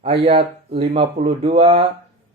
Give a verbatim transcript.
ayat lima puluh dua